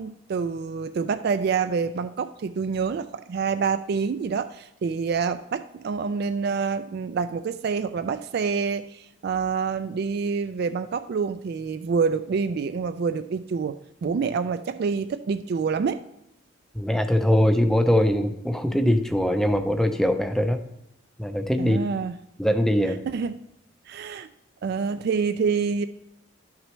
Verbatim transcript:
từ từ Pattaya về Bangkok thì tôi nhớ là khoảng hai ba tiếng gì đó. Thì à, bắt ông ông nên à, đặt một cái xe hoặc là bắt xe à, đi về Bangkok luôn, thì vừa được đi biển mà vừa được đi chùa. Bố mẹ ông là chắc đi thích đi chùa lắm ấy. Mẹ tôi thôi chứ bố tôi cũng không thích đi chùa, nhưng mà bố tôi chiều mẹ tôi đó, mẹ tôi thích đi, À. dẫn đi. Ờ, thì thì